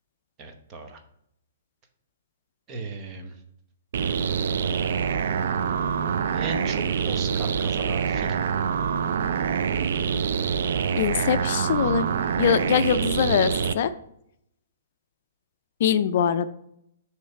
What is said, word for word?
Evet, doğru. Ee, en çok Oscar kazanan film. Inception olabilir. Ya, ya Yıldızlar Arası. Film bu arada.